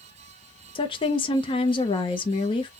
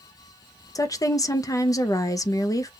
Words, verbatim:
Such things sometimes arise merely